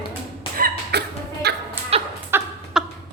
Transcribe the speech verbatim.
(no speech)